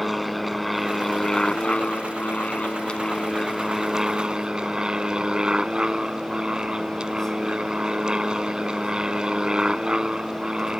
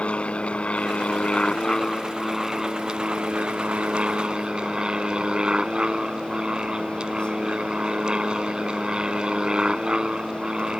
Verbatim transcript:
(no speech)